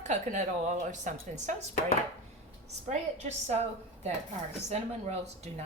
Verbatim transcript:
coconut oil or something. So spray it. Spray it just so that our cinnamon rolls do not